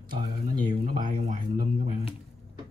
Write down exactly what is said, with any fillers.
Trời ơi, nó nhiều, nó bay ra ngoài lum các bạn ơi.